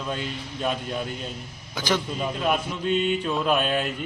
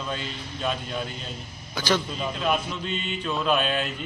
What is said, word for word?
ਕਾਰਵਾਈ ਜਾਂਚ ਜਾਰੀ ਹੈ ਜੀ। ਅੱਛਾ, ਰਾਤ ਨੂੰ ਵੀ ਚੋਰ ਆਇਆ ਹੈ ਜੀ।